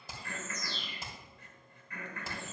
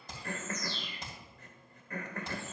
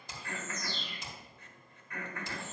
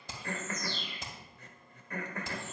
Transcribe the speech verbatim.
(no speech)